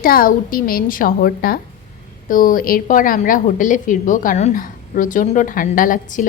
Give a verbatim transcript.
এটা আউটি মেন শহরটা। তো এরপর আমরা হোটেলে ফিরবো, কারণ প্রচণ্ড ঠান্ডা লাগছিল